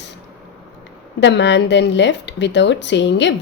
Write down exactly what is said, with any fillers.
The man then left without saying a word.